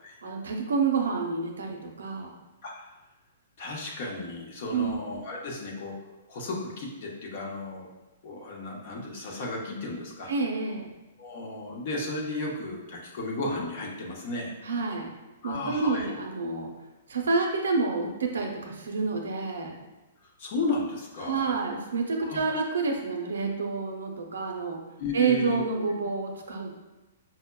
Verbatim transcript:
あの、炊き込みご飯に入れたりとか。あ、確かに、そうん。の、あれですね、こう、細く切ってっていうか、あの、こう、あれ、なんなんていう、ささがきっていうんですか。ええええ。おお、で、それでよく炊き込みご飯に入ってますね。はい。ま、ああ、はい。そういうのね、あの、ささがきでも売ってたりとかするので。そうなんですか。はい、めちゃくちゃああ。楽ですね、冷凍のとか、あの、冷蔵ええ。のごぼうを使う